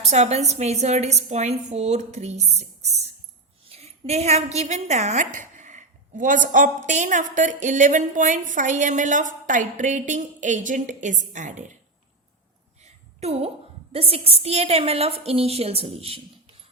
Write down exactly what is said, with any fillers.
absorbance measured is zero point four three six. They have given that was obtained after eleven point five milliliters of titrating agent is added to the sixty-eight milliliters of initial solution.